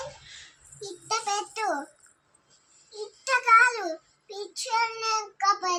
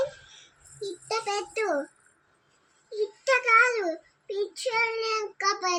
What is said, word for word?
ఇట్ట పెట్టు ఇట్ట కాదు పిచ్చోళ్ళ